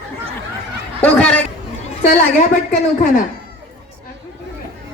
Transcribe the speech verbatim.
उखाणा चला घ्या पटकन उखाणा.